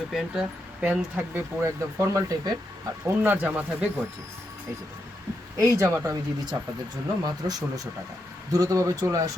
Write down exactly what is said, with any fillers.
প্যান্টটা প্যান্ট থাকবে পুরো একদম ফর্মাল টাইপের, আর ওড়নার জামা থাকবে গর্জিয়াস। এই যে এই জামাটা আমি দিয়ে দিচ্ছি আপনাদের জন্য মাত্র ষোলোশো টাকা। দ্রুতভাবে চলে আসো।